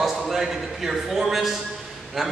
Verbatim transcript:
across the leg at the piriformis.